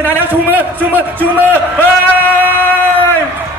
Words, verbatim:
ชนะแล้วชูมือชูมือชูมือเฮ้ย